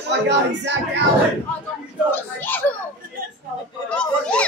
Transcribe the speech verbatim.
Oh my God, he's Zach Allen.